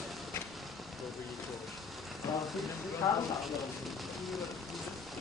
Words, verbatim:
我不一说。啊，是参考了。